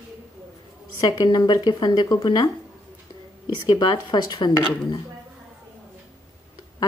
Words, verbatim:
Second number के फंदे को बुना, इसके बाद फर्स्ट फंदे को बुना।